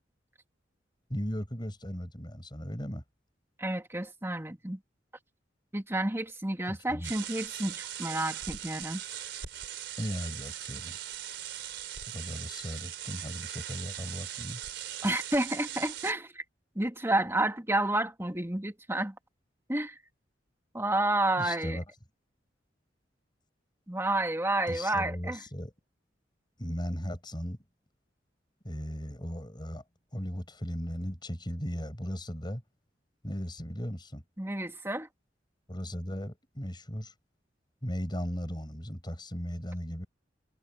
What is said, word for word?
New York'u göstermedim yani sana, öyle mi? Evet, göstermedim. Lütfen hepsini göster. Lütfen. Çünkü hepsini çok merak ediyorum. İyi, hadi atıyorum. O kadar ısrar ettim. Hadi bir sefer yalvartmayayım. Lütfen artık yalvartma beni lütfen. Vay. İşte bak. Vay vay işte vay. Orası Manhattan, e, o e, Hollywood filmlerinin çekildiği yer. Burası da neresi biliyor musun? Neresi? Burası da meşhur meydanları, onun bizim Taksim Meydanı gibi